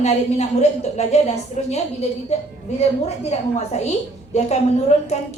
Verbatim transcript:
menarik minat murid untuk belajar dan seterusnya. Bila tidak, bila murid tidak menguasai, dia akan menurunkan